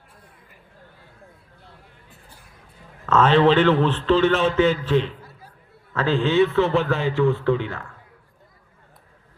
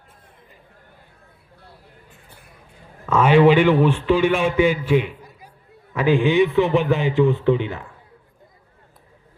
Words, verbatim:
आई वडील ऊसतोडीला होते यांचे आणि हे सोबत जायचे ऊसतोडीला.